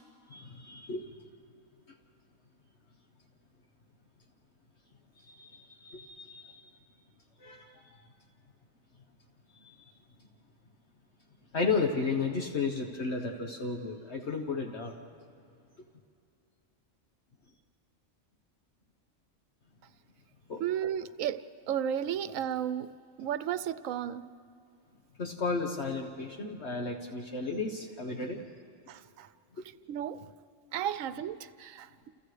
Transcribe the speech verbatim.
I know the feeling. I just finished a thriller that was so good. I couldn't put it down. Hmm, it oh really? Uh, what was it called? It was called The Silent Patient by Alex Michaelides. Have you read it? No, I haven't.